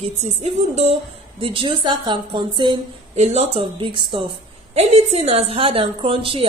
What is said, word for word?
it is. Even though the juicer can contain a lot of big stuff, anything as hard and crunchy